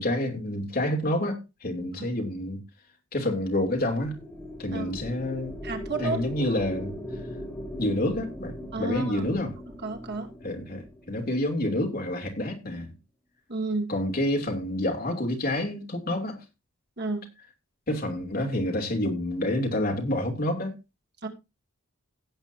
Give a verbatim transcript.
trái trái hút nốt á, thì mình sẽ dùng cái phần ruột ở trong á, thì Ờ, mình sẽ hạt thốt nốt. ăn giống như là dừa nước á, bạn bạn biết ăn dừa nước À, không? có, có. Thì, thì, thì nó kiểu giống dừa nước hoặc là hạt đác nè. Ừ. Còn cái phần vỏ của cái trái thốt nốt á, Ừ. cái phần đó thì người ta sẽ dùng để người ta làm bánh bò hút nốt đó. Ờ.